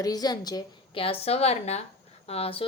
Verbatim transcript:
reason છે કે આ સવારના